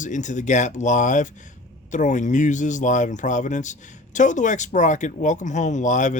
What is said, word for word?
Into the Gap live, throwing muses live in Providence. Toad the Wax Sprocket, welcome home live